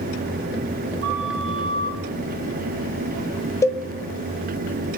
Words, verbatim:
(no speech)